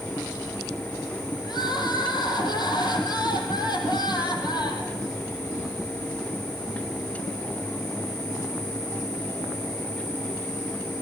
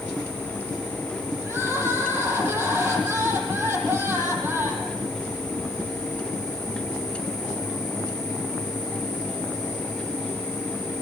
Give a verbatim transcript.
(no speech)